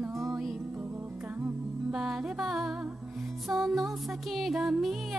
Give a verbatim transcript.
の一歩を頑張ればその先が見え